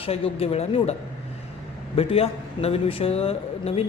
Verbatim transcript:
अशा योग्य वेळा निवडा. भेटूया नवीन विषय नवीन